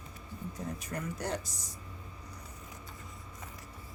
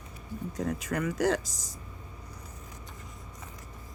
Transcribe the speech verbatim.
I'm going to trim this.